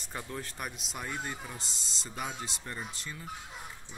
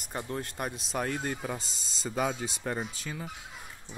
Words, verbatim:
O pescador está de saída para a cidade esperantina.